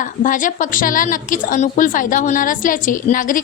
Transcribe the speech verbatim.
भाजप पक्षाला नक्कीच अनुकूल फायदा होणार असल्याचे नागरिक